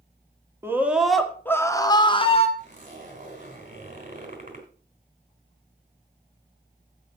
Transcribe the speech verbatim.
Oh! Ah!